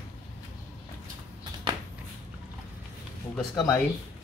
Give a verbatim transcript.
Hugas kamay.